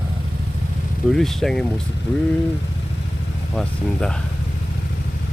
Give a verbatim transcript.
의류시장의 모습을 보았습니다.